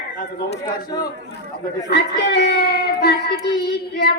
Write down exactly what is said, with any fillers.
আজকের বার্ষিকী ক্রীড়া